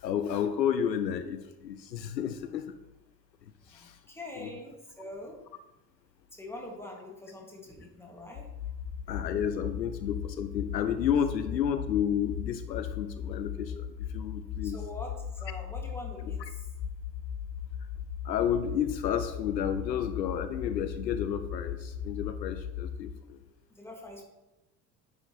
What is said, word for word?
I'll, I'll call you when I eat, please. Okay, so so you want to go and look for something to eat now, right? Ah, yes, I'm going to look for something. I mean, do you want to? Do you want to dispatch food to my location? If you would, So please. what? So what do you want to eat? I would eat fast food. I would just go. I think maybe I should get jollof rice. I think jollof rice should just do it for me. Jollof rice.